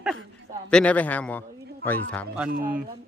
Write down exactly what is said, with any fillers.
เป็นไงไปหาหมอไปถามอัน